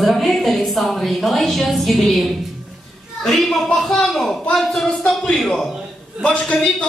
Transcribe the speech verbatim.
Поздравляет Александра Николаевича с юбилеем. Рима Пахано, пальця розтопило. Важковіто